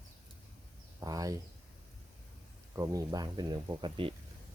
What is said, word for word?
ตายก็มีบ้างเป็นเรื่องปกติ